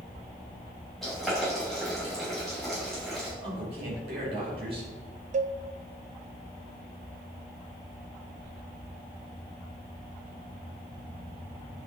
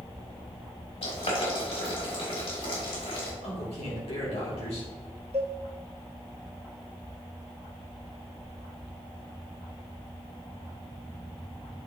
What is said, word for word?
Uncle Ken, Bear Dodgers.